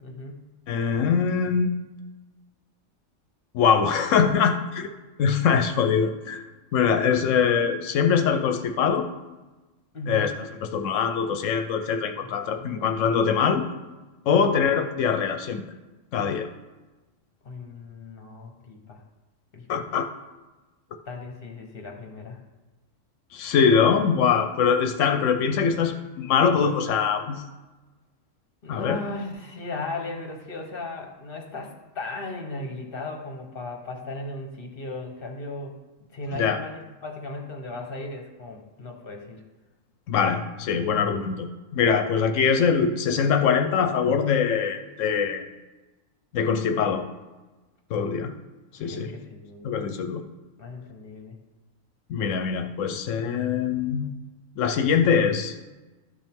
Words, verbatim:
And... ¡Wow! Me has jodido. Mira, es eh, siempre estar constipado, eh, estar siempre estornudando, tosiendo, etcétera, encontrando- encontrándote mal, o tener diarrea siempre, cada día. Uy, no, pipa. Dale, sí, sí, sí, la primera. Sí, ¿no? Wow. Pero, está, pero piensa que estás malo todo, o sea, uf, a ver. Ay, sí, dale, pero es que, o sea, no estás tan inhabilitado como para estar en un sitio. En cambio, si no hay un Ya. baño, básicamente donde vas a ir es como, no puedes ir. Vale, sí, buen argumento. Mira, pues aquí es el sesenta cuarenta a favor de, de, de constipado todo el día. Sí, Sí, es que sí. sí, Lo que has dicho tú. más entendible. Mira, mira, pues eh, la siguiente es.